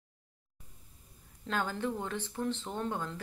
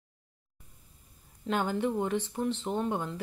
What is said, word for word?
நான் வந்து ஒரு ஸ்பூன் சோம்பை வந்து